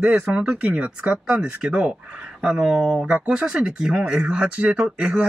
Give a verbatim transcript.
で、その時には使ったんですけど、あのー、学校写真って基本 エフはち でと、エフはち